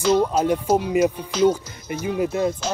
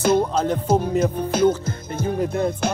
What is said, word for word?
so alle von mir verflucht. Der Junge, der jetzt